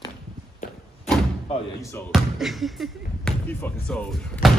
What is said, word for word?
Oh yeah, he sold. He fucking sold.